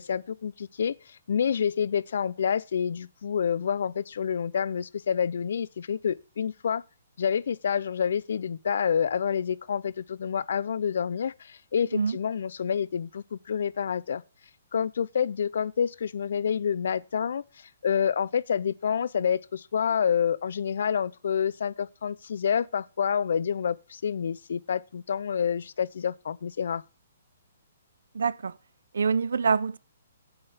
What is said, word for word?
c'est un peu compliqué, mais je vais essayer de mettre ça en place et du coup, heu, voir en fait sur le long terme, ce que ça va donner et c'est vrai qu'une fois, j'avais fait ça, genre j'avais essayé de ne pas, heu, avoir les écrans en fait autour de moi avant de dormir et Mmh. effectivement mon sommeil était beaucoup plus réparateur. Quant au fait de quand est-ce que je me réveille le matin, heu, en fait ça dépend, ça va être soit, heu, en général entre cinq heures trente-six heures, parfois on va dire on va pousser, mais c'est pas tout le temps, heu, jusqu'à six heures trente, mais c'est rare. D'accord et au niveau de la routine